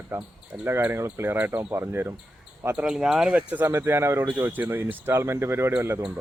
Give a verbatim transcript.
എല്ലാ കാര്യങ്ങളും ക്ലിയർ ആയിട്ട് അവൻ പറഞ്ഞു തരും. മാത്രമല്ല ഞാൻ വെച്ച സമയത്ത് ഞാൻ അവരോട് ചോദിച്ചിരുന്നു ഇൻസ്റ്റാൾമെൻറ്റ് പരിപാടി വല്ലതും ഉണ്ടോ.